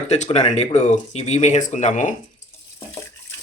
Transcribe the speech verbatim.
తెచ్చుకున్నానండి. ఇప్పుడు ఈ బియ్యం వేసేసుకుందాము.